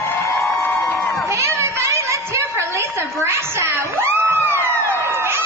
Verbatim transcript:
Hey, everybody, let's hear for Lisa Brescia. Woo!